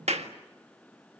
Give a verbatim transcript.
(no speech)